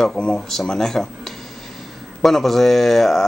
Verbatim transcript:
cómo se maneja. Bueno, pues eh,